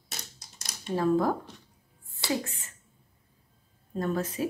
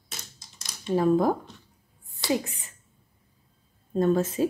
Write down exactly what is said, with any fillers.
Number six. Number six.